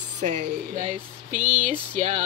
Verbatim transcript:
say. Nice. Peace. Yeah.